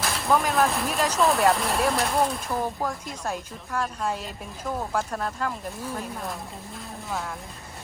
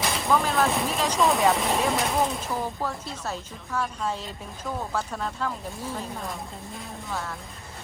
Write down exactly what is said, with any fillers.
โมเมนต์ว่าที่นี่ได้โชว์แบบนี้ได้เหมือนวงโชว์พวกที่ใส่ชุดผ้าไทยเป็นโชว์วัฒนธรรมกับมีหวานกันหวาน